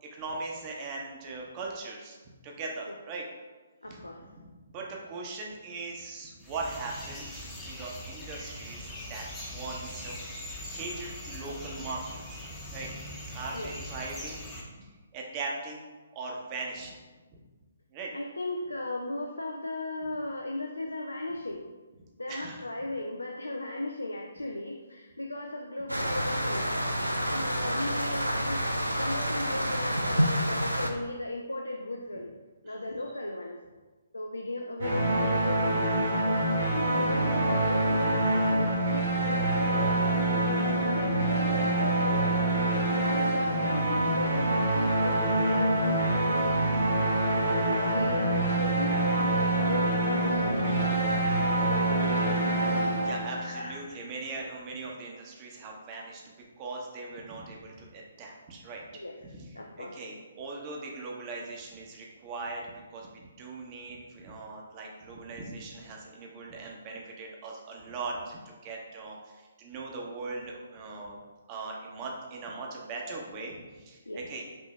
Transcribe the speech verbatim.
economies and uh, cultures together, right? Uh-huh. But the question is, what happens to the industries that once uh, catered to local markets, right? Are they Yes. thriving, adapting, or vanishing, right? I think uh, most of the industries are vanishing. They're not thriving, but they're vanishing actually because of globalization and uh, many um, investments are uh, like happening in the imported goods only, not the local ones. So we do we don't have any market and we don't have any local uh, Yeah, absolutely. Many uh, many of the industries have vanished because they were not able to adapt, right? yes, of course. Okay, although the globalization is required because we do need, uh, like globalization has enabled and benefited us a lot to get uh, to know the world uh, uh, in much in a much better way. Yes. Okay,